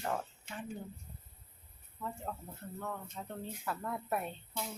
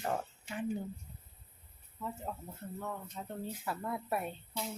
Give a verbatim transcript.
ต่อด้านนู้นก็จะออกมาข้างนอกนะคะตรงนี้สามารถไปห้อง